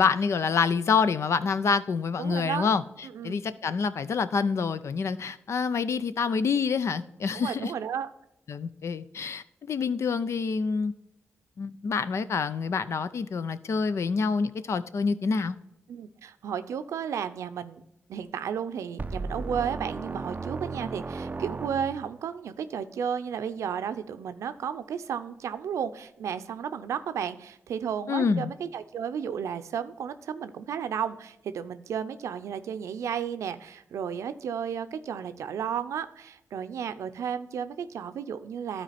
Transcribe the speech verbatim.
bạn, như kiểu là, là lý do để mà bạn tham gia cùng với mọi Đúng rồi người, đúng đó. không? Ừm, Thế ừm. thì chắc chắn là phải rất là thân rồi, kiểu như là, ơ, "Mày đi thì tao mới đi" đấy hả? Đúng rồi, đúng rồi đó. Ô kê. Thế thì bình thường thì, ừm, ừm, bạn với cả người bạn đó thì thường là chơi với nhau những cái trò chơi như thế nào? Ừm, hồi trước á là nhà mình hiện tại luôn thì nhà mình ở quê á bạn, nhưng mà hồi trước á nha thì, kiểu, quê hổng có những cái trò chơi như là bây giờ đâu, thì tụi mình á có một cái sân trống luôn, mà sân đó bằng đất á bạn. Thì thường á chơi Ừm. mấy cái trò chơi ví dụ là xóm con nít xóm mình cũng khá là đông, thì tụi mình chơi mấy trò như là chơi nhảy dây nè, rồi á chơi, ơ, cái trò là chọi lon á. Rồi á nha, rồi thêm chơi mấy cái trò ví dụ như là,